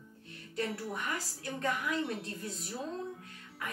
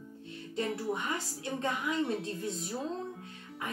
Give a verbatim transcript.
Denn du hast im Geheimen die Vision